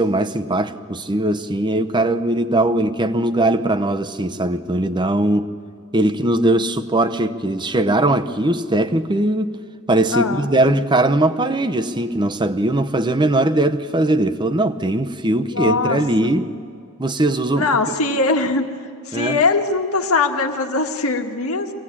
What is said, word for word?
o mais simpático possível, assim, aí o cara, ele dá, o- ele quebra uns galhos pra nós, assim, sabe? Então ele dá um, ele que nos deu esse suporte, aí, porque eles chegaram aqui, os técnicos, e parecia que eles Ah, deram de cara numa parede, assim, que não sabiam, não faziam a menor ideia do que fazer. Ele falou, não, tem um fio que entra nossa. ali, vocês usam, Não, se, e- se né? eles não estão sabendo fazer o serviço.